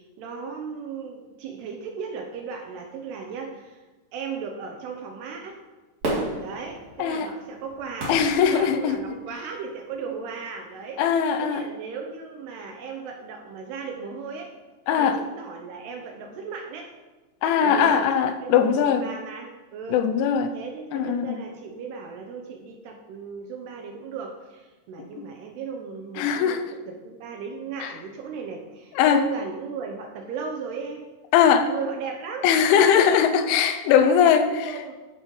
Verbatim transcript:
Nó chị thấy thích nhất là cái đoạn là tức là nhá, em được ở trong phòng mát đấy, nó sẽ có quà, nóng quá thì sẽ có điều hòa đấy. À, à. Nếu như mà em vận động mà ra được mồ hôi ấy, à. thì chứng tỏ là em vận động rất mạnh đấy. À à à, đúng rồi. Ừ. Đúng rồi. Thế thì thật ra là chị mới bảo là thôi chị đi tập Zumba đấy cũng được. Mà nhưng mà em biết không, tập Zumba đấy ngại cái chỗ này này. À. Là những người họ tập lâu rồi em. À. Người họ đẹp lắm. Đúng rồi.